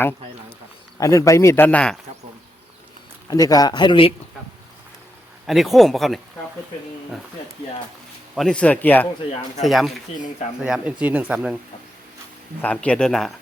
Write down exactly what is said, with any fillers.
หลังถอยหลังครับอันนี้ใบมีดด้านหน้าครับผมอันนี้ก็ไฮดรอลิกครับอันนี้โค้งป่ะครับเนี่ยครับเป็นเสื้อเกียร์อันนี้เสื้อเกียร์โค้งสยามสยาม เอ็น ซี หนึ่งสามหนึ่ง สยาม เอ็น ซี หนึ่งสามหนึ่งสามเกียร์เดินหน้า